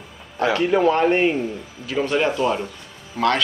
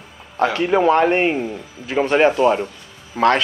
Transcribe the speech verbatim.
Aquilo é um alien, digamos, aleatório. Mas